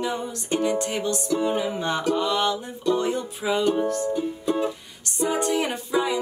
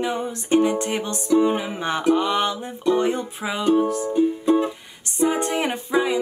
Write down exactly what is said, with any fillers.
nose in a tablespoon of my olive oil prose. Saute in a frying